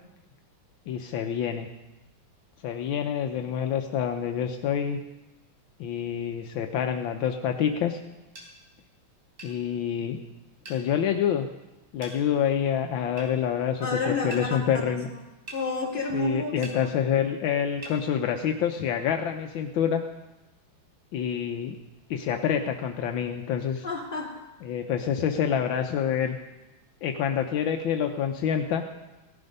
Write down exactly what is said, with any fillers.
y se viene. Se viene desde el mueble hasta donde yo estoy y se paran las dos paticas y pues yo le ayudo, le ayudo ahí a, a dar el abrazo porque él es un perro y, oh, qué y, y entonces él, él con sus bracitos se agarra a mi cintura y, y se aprieta contra mí, entonces eh, pues ese es el abrazo de él y cuando quiere que lo consienta